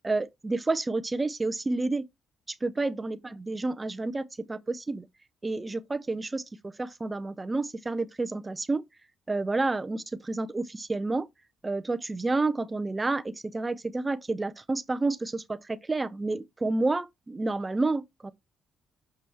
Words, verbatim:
Heu, des fois se retirer, c'est aussi l'aider. Tu peux pas être dans les pattes des gens H vingt-quatre, c'est pas possible et je crois qu'il y a une chose qu'il faut faire fondamentalement, c'est faire les présentations. Heu, voilà, on se présente officiellement, heu, toi tu viens quand on est là et cetera et cetera. Qu'il y ait de la transparence, que ce soit très clair, mais pour moi, normalement, quand